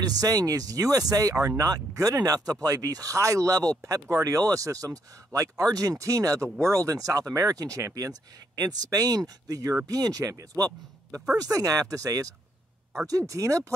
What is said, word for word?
What it's saying is U S A are not good enough to play these high-level Pep Guardiola systems like Argentina, the world and South American champions, and Spain, the European champions. Well, the first thing I have to say is Argentina plays